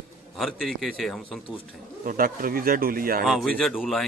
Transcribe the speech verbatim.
हर तरीके से हम संतुष्ट हैं। तो डॉक्टर विजय ढोली आए? हाँ, विजय ढोल आए।